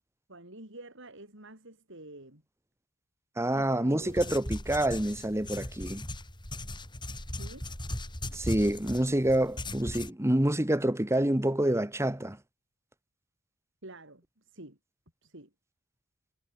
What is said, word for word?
Juan Luis Guerra es más este. Ah, música tropical me sale por aquí. ¿Sí? Sí, música, musi- música tropical y un poco de bachata. Claro, sí, sí.